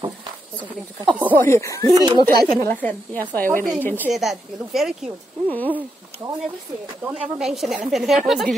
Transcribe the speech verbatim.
Oh, you see, you look like an elephant. Yes, I will. How can you say that? You look very cute. Mm. Don't ever say it. Don't ever mention elephant hair.